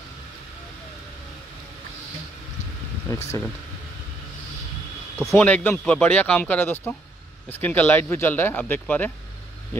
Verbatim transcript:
एक सेकंड। तो फ़ोन एकदम बढ़िया काम कर रहा है दोस्तों, स्क्रीन का लाइट भी जल रहा है, आप देख पा रहे हैं।